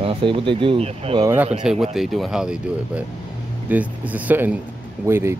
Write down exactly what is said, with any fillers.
I'll say what they do. Well, we're not going to tell you what they do and how they do it, but there's, there's a certain way they